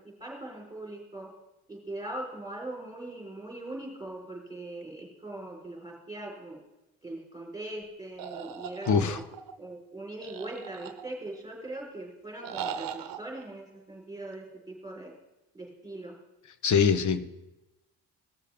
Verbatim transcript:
participar con el público y quedaba como algo muy, muy único porque es como que los hacía como que les contesten y era Uf. como un ida y vuelta, ¿viste? Que yo creo que fueron como profesores en ese sentido de este tipo de, de estilo. Sí, sí.